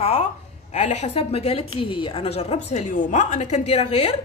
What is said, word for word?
على حسب ما قالت لي هي. انا جربتها اليوم، انا كنديرها غير